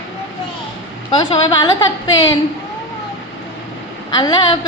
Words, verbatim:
সবাই ভালো থাকবেন। আল্লাহ হাফেজ।